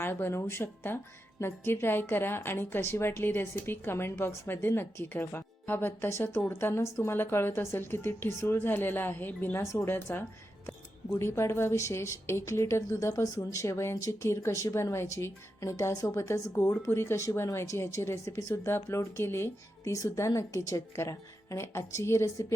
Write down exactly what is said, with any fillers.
डाळ बनवू शकता। नक्की ट्राय करा आणि कशी वाटली रेसिपी कमेंट बॉक्समध्ये नक्की कळवा। हा बत्ताशा तोडतानाच तुम्हाला कळत असेल किती ठिसूळ झालेला आहे बिना सोड्याचा। गुढीपाडवा विशेष एक लिटर दुधापासून शेवयांची खीर कशी बनवायची आणि त्यासोबतच गोड पुरी कशी बनवायची ह्याची रेसिपी सुद्धा अपलोड केली, ती सुद्धा नक्की चेक करा। आणि आजची ही रेसिपी